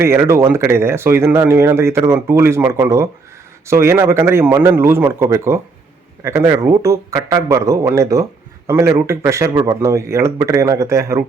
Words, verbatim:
ಎರಡು ಒಂದು ಕಡೆ ಇದೆ. ಸೊ ಇದನ್ನು ನೀವೇನಂದರೆ ಈ ಥರದ್ದು ಒಂದು ಟೂಲ್ ಯೂಸ್ ಮಾಡಿಕೊಂಡು ಸೊ ಏನಾಗಬೇಕಂದ್ರೆ ಈ ಮಣ್ಣನ್ನು ಲೂಸ್ ಮಾಡ್ಕೋಬೇಕು. ಯಾಕಂದರೆ ರೂಟು ಕಟ್ ಆಗಬಾರ್ದು ಒಂದೇದು, ಆಮೇಲೆ ರೂಟಿಗೆ ಪ್ರೆಷರ್ ಬಿಡಬಾರ್ದು. ನಾವು ಎಳೆದ್ಬಿಟ್ರೆ ಏನಾಗುತ್ತೆ ರೂಟ್